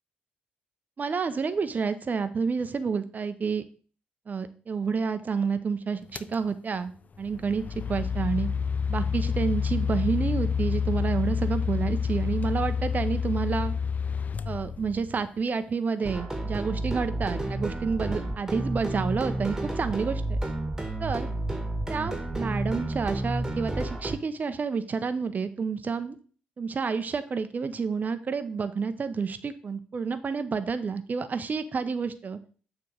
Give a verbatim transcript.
मला अजून एक विचारायचं आहे. आता तुम्ही जसे बोलताय, की अ, एवढ्या चांगल्या तुमच्या शिक्षिका होत्या आणि गणित शिकवायच्या आणि बाकीची त्यांची बहीणही होती, जी तुम्हाला एवढं सगळं बोलायची आणि मला वाटतं त्यांनी तुम्हाला अ, म्हणजे सातवी आठवी मध्ये ज्या गोष्टी घडतात, त्या गोष्टींबद्दल आधीच बजावलं होतं. ही खूप चांगली गोष्ट आहे. तर त्या मॅडमच्या अशा किंवा त्या शिक्षिकेच्या अशा विचारांमुळे तुमचा तुमच्या आयुष्याकडे किंवा जीवनाकडे बघण्याचा दृष्टिकोन पूर्णपणे बदलला किंवा अशी एखादी गोष्ट